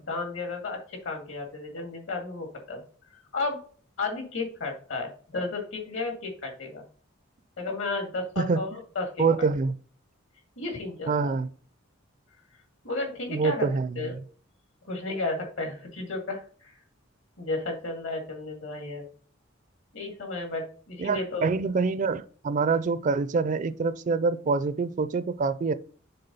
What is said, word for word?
दान दिया जाता, अच्छे काम किए जाते थे, जन्मदिन पे आदमी वो करता था। अब आदमी केक काटता है, दस दस केक लिया केक काटेगा, अगर मैं आज दस साल का हूँ दस वो केक तो है। काटूंगा, ये सीन चल हाँ रहा है। हाँ, मगर ठीक है, वो क्या तो कर है। सकते हैं, कुछ नहीं कह सकता है चीजों का, जैसा चल रहा है चलने दो यार, यही समय है, बट यार इसीलिए तो। कहीं तो कहीं ना, हमारा जो कल्चर है एक तरफ से अगर पॉजिटिव सोचे तो काफी है।